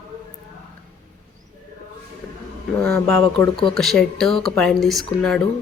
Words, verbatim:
మా బావ కొడుకు ఒక షర్ట్ ఒక ప్యాంట్ తీసుకున్నాడు.